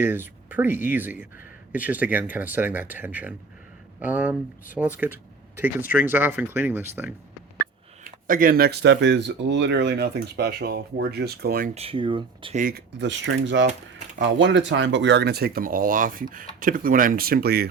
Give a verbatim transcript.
is pretty easy. It's just, again, kind of setting that tension. Um, so let's get to taking strings off and cleaning this thing. Again, next step is literally nothing special. We're just going to take the strings off uh, one at a time, but we are going to take them all off. Typically when I'm simply